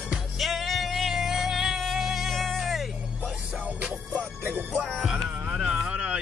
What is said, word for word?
Hey! Hold on, hold on, hold on.